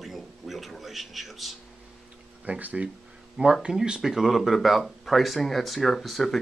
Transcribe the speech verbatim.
realtor relationships. Thanks, Steve. Mark, can you speak a little bit about pricing at Sierra Pacific